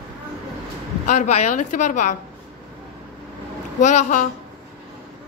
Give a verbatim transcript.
أربعة. يلا نكتب أربعة. وراها